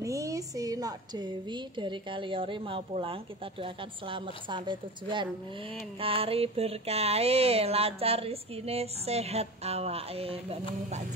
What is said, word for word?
Ini si Nok Dewi dari Kaliori mau pulang, kita doakan selamat sampai tujuan. Amin. Kari berkahe, lancar rizkine, sehat awake. Mbak Nini Pak